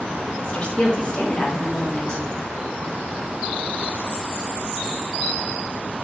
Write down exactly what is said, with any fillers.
Still to stand at the moment.